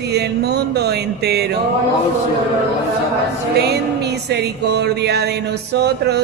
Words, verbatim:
y del mundo entero. Ten misericordia de nosotros